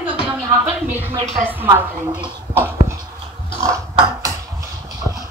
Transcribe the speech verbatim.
क्योंकि हम यहाँ पर मिल्क मेड का इस्तेमाल करेंगे।